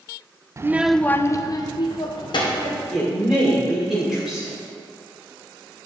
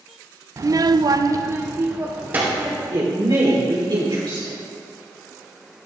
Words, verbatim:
No one could see what was there. It may be interesting.